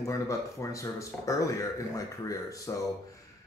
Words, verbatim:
I learned about the Foreign Service earlier in my career, so